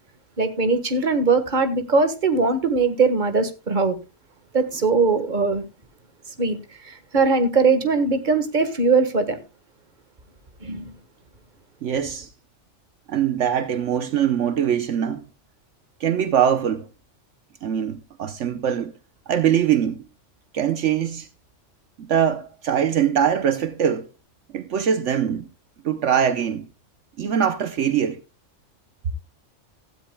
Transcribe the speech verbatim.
Like many children work hard because they want to make their mothers proud. That's so uh, sweet. Her encouragement becomes their fuel for them. Yes, and that emotional motivation na, can be powerful. I mean, a simple "I believe in you" can change the child's entire perspective. It pushes them to try again, even after failure.